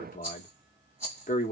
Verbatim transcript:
replied. Very